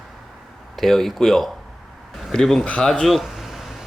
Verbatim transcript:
되어 있고요. 그리고 가죽